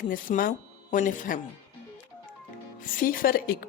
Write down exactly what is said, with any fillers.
نسمعه ونفهمه. في فرق